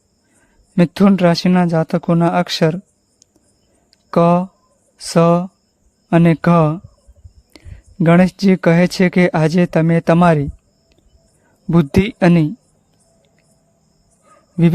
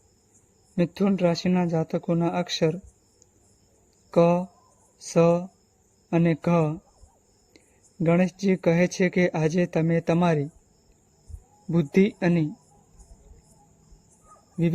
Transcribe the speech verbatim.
મિથુન રાશિના જાતકોના અક્ષર ક, સ અને ઘ. ગણેશજી કહે છે કે આજે તમે તમારી બુદ્ધિ અને